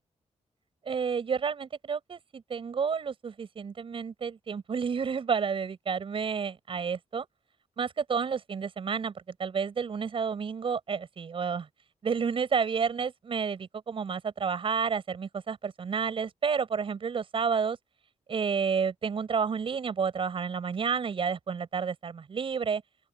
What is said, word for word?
Eh, yo realmente creo que si tengo lo suficientemente el tiempo libre para dedicarme a esto, más que todo en los fines de semana, porque tal vez de lunes a domingo, eh, sí, o de lunes a viernes me dedico como más a trabajar, a hacer mis cosas personales, pero por ejemplo los sábados eh, tengo un trabajo en línea, puedo trabajar en la mañana y ya después en la tarde estar más libre.